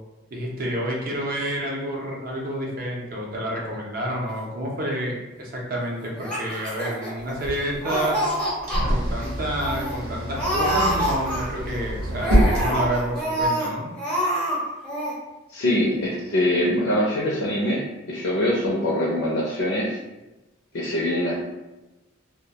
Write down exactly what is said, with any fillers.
Dijiste, hoy quiero ver algo, algo diferente, o te la recomendaron, o cómo fue exactamente, porque, a ver, una serie de estas con tanta, con tantas cosas, no, no creo que, o sea, que uno la vea por su cuenta, ¿no? Sí, este, bueno, la mayoría de los animes que yo veo son por recomendaciones que se vienen